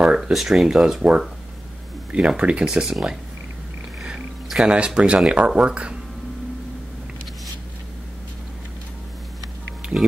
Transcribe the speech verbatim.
part, the stream does work, you know, pretty consistently. It's kind of nice, brings on the artwork.